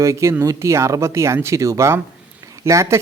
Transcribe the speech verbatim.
കിലോയ്ക്ക് നൂറ്റി അറുപത്തി അഞ്ച് രൂപ. ലാറ്റക്സ്